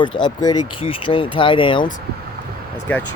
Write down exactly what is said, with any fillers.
Upgraded Q strength tie downs. It's got your